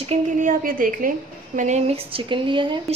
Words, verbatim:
Chicken के लिए आप ये देख लें, मैंने मिक्स चिकन लिया है।